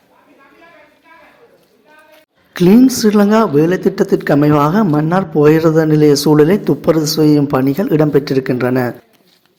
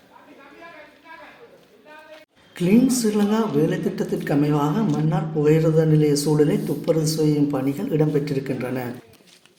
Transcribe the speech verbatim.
Clean Sri Lanka வேலை திட்டத்திற்கு அமைவாக மன்னார் புகையிரத நிலைய சூழலை துப்புரவு செய்யும் பணிகள் இடம்பெற்றிருக்கின்றன.